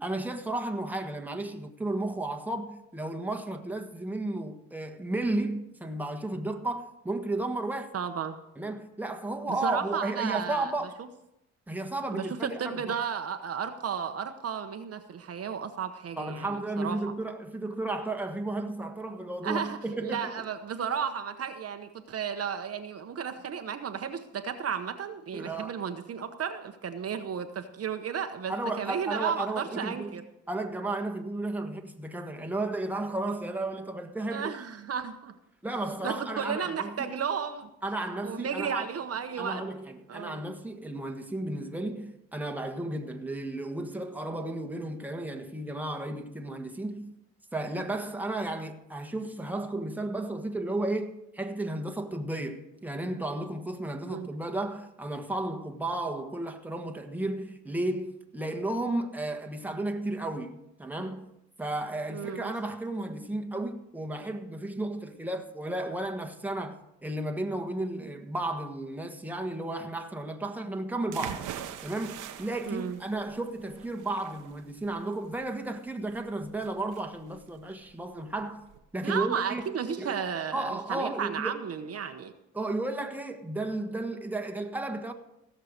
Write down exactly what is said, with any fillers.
انا شايف صراحه انه حاجه، لان معلش دكتور المخ واعصاب لو المشرط لز منه آه، ملي عشان بقى اشوف الدقه ممكن يدمر واحد. طبعا تمام. لا فهو اه هو بصراحة هي هي أنا صعبه، بشوف هي صعبه بشوف بالنسبه لي انا الطب ده كدكتور. أ- أرقى أرقى مهنة في الحياة وأصعب حاجة طب يعني الحمد لله ان في بصراحة. دكتور، في دكتور اعترف، في مهندس اعترف بالموضوع. لا ب- بصراحة ما تح- يعني كنت لا يعني ممكن اتخانق معاك، ما بحبش الدكاترة عامة يعني، بحب لا المهندسين أكتر كدماغ وتفكير وكده، بس انا و... كمهنة انا و... بقى ما انا أقدرش وحيد البيت. أنكر. انا الجماعه هنا في البيت بيقولوا احنا ما بنحبش الدكاتره، اللي هو ده يا جدعان خلاص يعني. انا اقول لي طب التهم. لا بس بس الصراحه انا انا كلنا عن بنحتاج نفسي، لهم انا عن نفسي وبنجري انا عليهم أي انا هقول لك وقت. حاجه. انا عن اه نفسي المهندسين بالنسبه لي انا بعزهم جدا لوجود صله قرابه بيني وبينهم كمان، يعني في جماعه قرايبي كتير مهندسين. فلا بس انا يعني هشوف هذكر مثال بس بسيط اللي هو ايه حته الهندسه الطبيه. يعني انتوا عندكم قسم الهندسه الطبيه ده انا ارفع له القبعه وكل احترام وتقدير. ليه؟ لانهم آه، بيساعدونا كتير قوي. تمام. فالفكره انا بحترم المهندسين قوي وبحب، مفيش نقطه الخلاف ولا ولا النفسنه اللي ما بيننا وبين ال- بعض الناس، يعني اللي هو احنا احسن ولا انتوا احسن، احنا بنكمل بعض. تمام. لكن امم انا شفت تفكير بعض المهندسين عندكم زي ما في تفكير دكاتره زباله برضه، عشان بس ما بقاش بظلم حد. لكن لا يقول ما لك اكيد ما ايه، فيش اه مش اه اه هينفع ي- ي- نعمم يعني. اه يقول لك ايه ده ال- ده ال- ده ده القلم